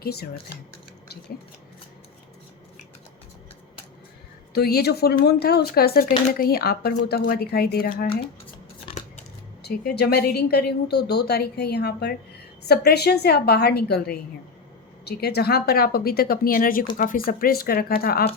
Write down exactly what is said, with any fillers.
की ज़रूरत है, ठीक है। तो ये जो फुल मून था उसका असर कहीं ना कहीं आप पर होता हुआ दिखाई दे रहा है, ठीक है। जब मैं रीडिंग कर रही हूँ तो दो तारीख है, यहाँ पर सप्रेशन से आप बाहर निकल रही हैं, ठीक है। जहाँ पर आप अभी तक अपनी एनर्जी को काफ़ी सप्रेस कर रखा था, आप